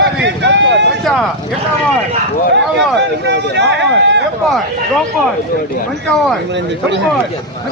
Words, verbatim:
પચાસ એકાવન બાવન પંચાવન છપ્પન